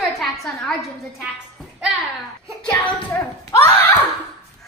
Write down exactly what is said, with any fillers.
Attacks on our gyms attacks. Ah! Counter. Oh!